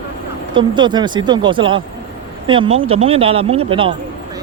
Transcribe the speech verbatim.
ต้มตัวเธอสีต้นก่อสลาเนี่ยมองจะมองยังไงล่ะมองยังไปนอ